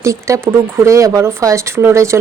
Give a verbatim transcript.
দিকটা পুরো ঘুরে আবারও ফার্স্ট ফ্লোরে চলে